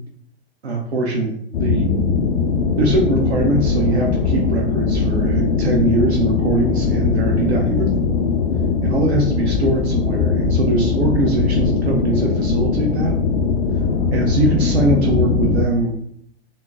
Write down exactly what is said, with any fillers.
uh, portion, the there's certain requirements, so you have to keep records for I think, ten years of recordings in the R and D document, and all that has to be stored somewhere. And so there's organizations and companies that facilitate that, and so you can sign up to work with them